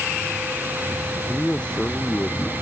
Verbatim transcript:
Io sono Yuri.